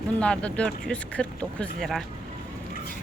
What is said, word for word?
Bunlar da dört yüz kırk dokuz lira.